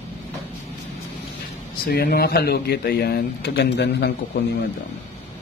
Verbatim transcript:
So yan mga kalugit, ayan, kaganda ng kuko ni Madam.